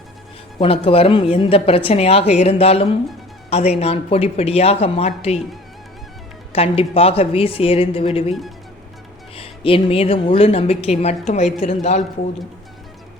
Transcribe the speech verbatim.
உனக்கு வரும் எந்த பிரச்சனையாக இருந்தாலும் அதை நான் பொடிப்பொடியாக மாற்றி கண்டிப்பாக வீசி எறிந்து விடுவேன். என் மீது முழு நம்பிக்கை மட்டும் வைத்திருந்தால் போதும்.